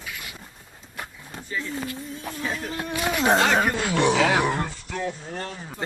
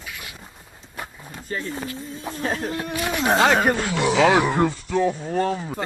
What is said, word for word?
Check it. I can stuff one.